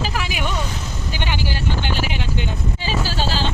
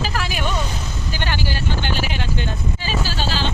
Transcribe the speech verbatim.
खाने हो त्यही भएर हामी गइरहेको छौँ। तपाईँहरूलाई देखाइरहेको छु गइरहेको छु। यस्तो जग्गा